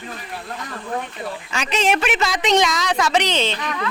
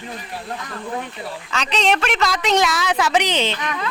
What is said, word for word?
அக்கா எப்படி பாத்தீங்களா சபரி?